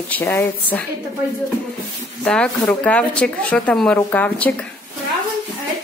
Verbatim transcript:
Получается. Это пойдет вот. Так, рукавчик. Что там мой рукавчик?